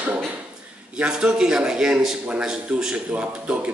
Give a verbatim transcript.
Γι' αυτό και η αναγέννηση που αναζητούσε το απτό και